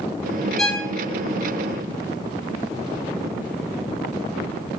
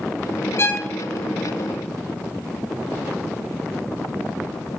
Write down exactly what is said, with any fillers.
(no speech)